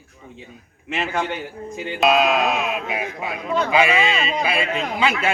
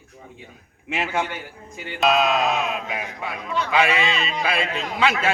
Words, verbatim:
แม่นครับแบ่งปันไปไปถึงมั่นใจ